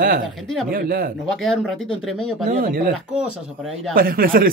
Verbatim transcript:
ah, de Argentina, porque nos va a quedar un ratito entre medio para no, ir a comprar las cosas o para ir a... Para